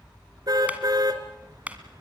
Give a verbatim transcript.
(no speech)